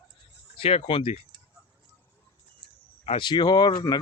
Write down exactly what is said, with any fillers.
છે ખોંધી. આ શિહોર